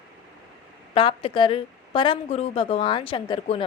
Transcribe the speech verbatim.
प्राप्त कर परम गुरु भगवान शंकर को